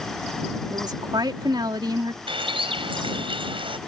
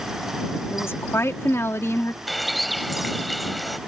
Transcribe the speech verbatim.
There was a quiet finality in her